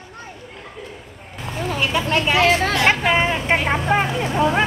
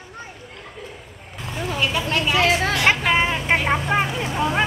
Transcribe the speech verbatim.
Cắt lấy cái cắt cắt cặp á, cái thường á.